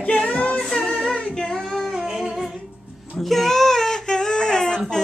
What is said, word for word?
Yeah, yeah, yeah.